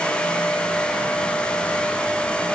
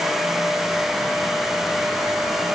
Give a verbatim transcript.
(no speech)